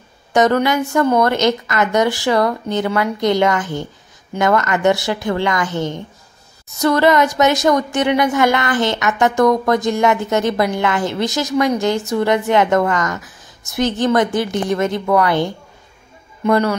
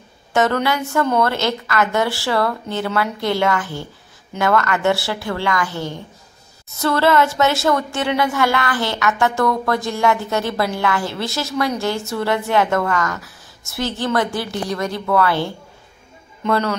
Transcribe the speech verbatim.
तरुणांसमोर एक आदर्श निर्माण केलं आहे, नवा आदर्श ठेवला आहे। सूरज परीक्षा उत्तीर्ण झाला आहे, आता तो उपजिल्हाधिकारी बनला आहे। विशेष म्हणजे सूरज यादव हा स्विगीमध्ये डिलिव्हरी बॉय म्हणून